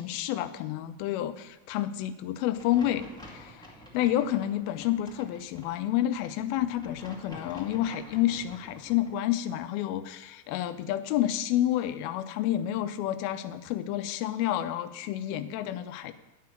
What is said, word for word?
市吧，可能都有他们自己独特的风味。但也有可能你本身不是特别喜欢，因为那个海鲜饭它本身可能因为海因为使用海鲜的关系嘛，然后有呃比较重的腥味，然后他们也没有说加什么特别多的香料，然后去掩盖掉那种海